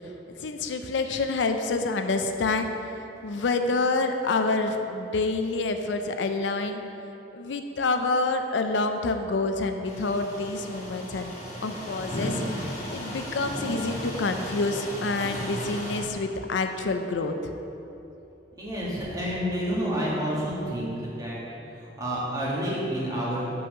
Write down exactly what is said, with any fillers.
since reflection helps us understand whether our daily efforts align with our uh, long-term goals, and without these moments and uh, pauses, it becomes easy to confuse and busyness with actual growth. Yes, and you know, I also think that uh, early in our